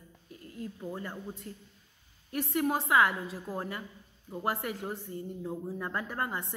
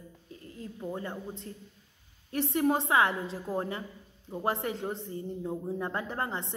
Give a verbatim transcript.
ibhola ukuthi isimo salo nje kona ngokwasedlozini nokunabantu abangase